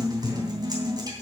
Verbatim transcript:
(no speech)